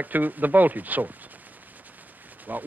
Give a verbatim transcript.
to the voltage source. Well,